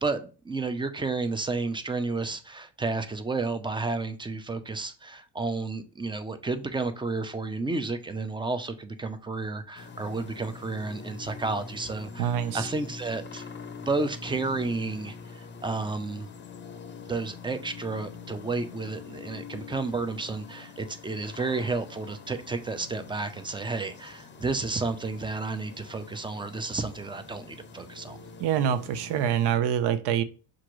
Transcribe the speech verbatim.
but you know you're carrying the same strenuous task as well by having to focus on you know what could become a career for you in music, and then what also could become a career or would become a career in, in psychology. So I Nice. think that both carrying um, those extra to weight with it, and it can become burdensome. It's it is very helpful to take take that step back and say, hey, this is something that I need to focus on, or this is something that I don't need to focus on. Yeah, no, for sure. And I really like that you